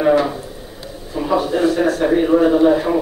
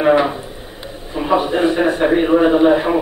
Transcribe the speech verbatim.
في محافظة أنا سنة سبعين الولد الله يرحمه